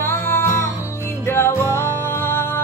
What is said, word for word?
(no speech)